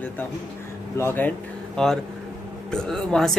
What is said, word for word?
लेता हूँ blog and और वहाँ से